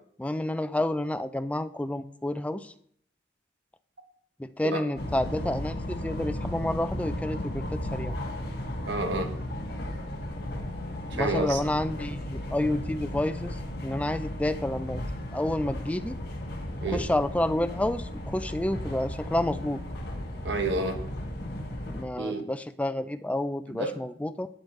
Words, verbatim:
المهم ان انا بحاول ان انا اجمعهم كلهم في وير هاوس، بالتالي ان بتاع الداتا اناليسيس يقدر يسحبها مره واحده ويكرر ريبورتات سريعه. اه اه مثلا لو انا عندي اي او تي ديفايسز، ان انا عايز الداتا لما اول ما تجيلي تخش على طول على الوير هاوس وتخش ايه وتبقى شكلها مظبوط. ايوه ما تبقاش شكلها غريب او تبقاش مظبوطه.